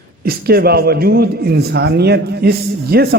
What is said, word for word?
इसके बावजूद इंसानियत इस ये